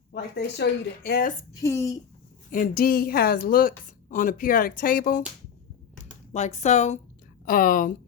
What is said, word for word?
Like they show you the S, P, and D has looks on a periodic table, like so. Um,